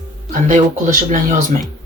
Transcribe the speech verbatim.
Qanday o'qilishi bilan yozmang.